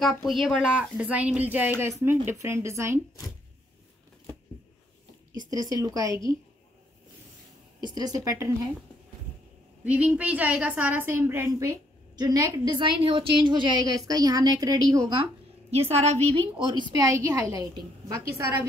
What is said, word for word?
का आपको ये बड़ा डिजाइन मिल जाएगा, इसमें डिफरेंट डिजाइन इस तरह से लुक आएगी, इस तरह से पैटर्न है। वीविंग पे ही जाएगा सारा सेम ब्रांड पे। जो नेक डिजाइन है वो चेंज हो जाएगा इसका, यहाँ नेक रेडी होगा, ये सारा वीविंग और इस पे आएगी हाईलाइटिंग, बाकी सारा